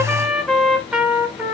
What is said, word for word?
(no speech)